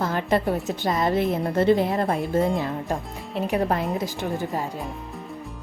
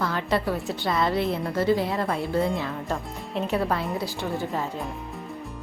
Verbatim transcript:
പാട്ടൊക്കെ വെച്ച് ട്രാവൽ ചെയ്യുന്നത് ഒരു വേറെ വൈബ് തന്നെയാണ് കേട്ടോ. എനിക്കത് ഭയങ്കര ഇഷ്ടമുള്ളൊരു കാര്യമാണ്.